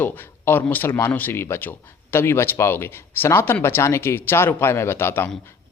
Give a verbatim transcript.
और मुसलमानों से भी बचो, तभी बच पाओगे। सनातन बचाने के चार उपाय मैं बताता हूँ।